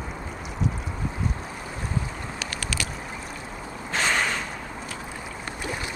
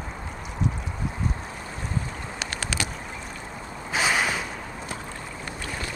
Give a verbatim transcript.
(no speech)